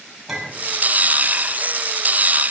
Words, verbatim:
(no speech)